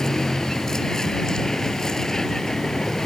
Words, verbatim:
(no speech)